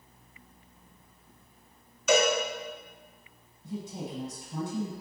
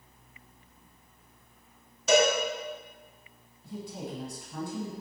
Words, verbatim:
You've taken us twenty